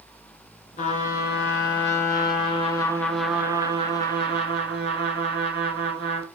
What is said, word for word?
(no speech)